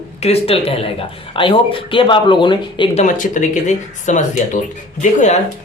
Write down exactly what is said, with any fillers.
Crystal कहलाएगा। I hope कि अब आप लोगों ने एकदम अच्छे तरीके से समझ दिया दोस्त। देखो यार,